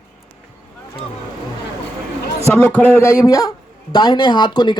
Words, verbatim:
सब लोग खड़े हो जाइए भैया, दाहिने हाथ को निकाल